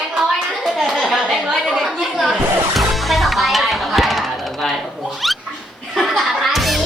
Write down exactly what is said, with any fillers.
แบงค์ร้อยนะแบงค์ร้อยเป็นแบงค์ยี่สิบไปต่อไปต่อไปต่อไป